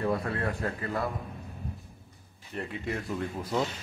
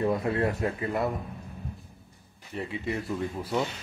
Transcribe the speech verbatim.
que va a salir hacia aquel lado, y aquí tiene tu difusor.